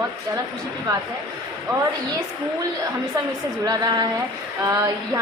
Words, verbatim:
बहुत ज़्यादा खुशी की बात है और ये स्कूल हमेशा मुझसे जुड़ा रहा है। यहाँ